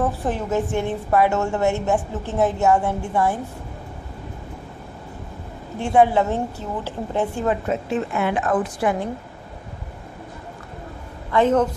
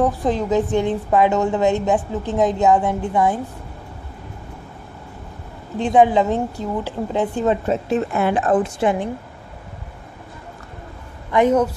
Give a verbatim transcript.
Hope so you guys really inspired all the very best looking ideas and designs. These are loving, cute, impressive, attractive and outstanding. I hope